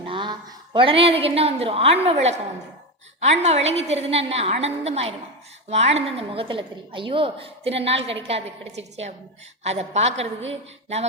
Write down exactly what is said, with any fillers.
உடனே அதுக்கு என்ன வந்துடும்? ஆன்ம விளக்கம் வந்துடும். ஆன்மா விளங்கி தெரியுதுன்னா என்ன? ஆனந்தமாயிடுமா. ஆனந்தம் இந்த முகத்தில் தெரியும். ஐயோ, திரு நாள் கிடைக்காது, கிடைச்சிடுச்சே அப்படின்னு. அதை பார்க்கறதுக்கு நம்ம